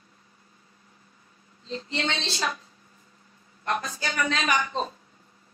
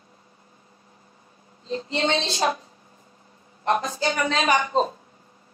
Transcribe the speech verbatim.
लिख दिए मैंने शब्द, वापस क्या करना है बात को?